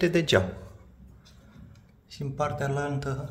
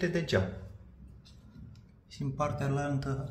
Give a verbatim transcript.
Te degeaba. Și în partea alaltă